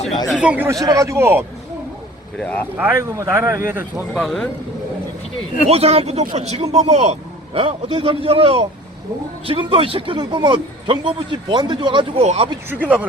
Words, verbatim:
수송기로 실어가지고. 그래. 아. 아이고 뭐 나라를 위해서 좋은 박은. 보상 한 푼도 없고 지금 보면 에? 어떻게 사는지 알아요? 지금도 이 새끼들 보면 정보부지 보안대지 와가지고 아버지 죽이려고 그래.